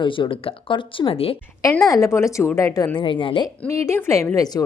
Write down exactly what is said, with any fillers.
ഒഴിച്ചു കൊടുക്കുക. കുറച്ച് മതിയേ. എണ്ണ നല്ലപോലെ ചൂടായിട്ട് വന്നു കഴിഞ്ഞാൽ മീഡിയം ഫ്ലെയിമിൽ വെച്ച്